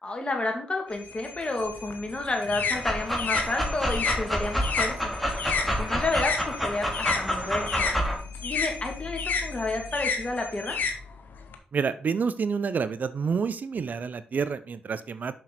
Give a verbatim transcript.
Ay, la verdad nunca lo pensé, pero con menos gravedad saltaríamos más alto y perderíamos fuerza. Con más gravedad pues podría hasta moverse. Dime, ¿hay planetas con gravedad parecida a la Tierra? Mira, Venus tiene una gravedad muy similar a la Tierra, mientras que Mar-